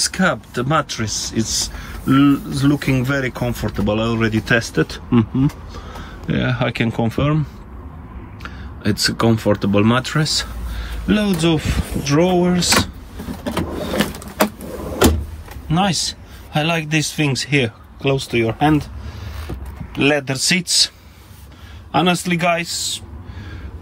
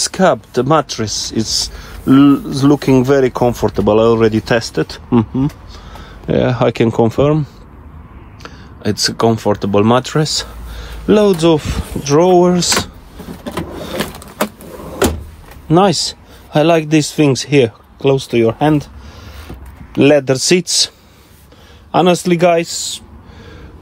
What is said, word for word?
Cab, the mattress is looking very comfortable. I already tested. Mm-hmm. Yeah, I can confirm it's a comfortable mattress. Loads of drawers. Nice. I like these things here close to your hand. Leather seats. Honestly guys,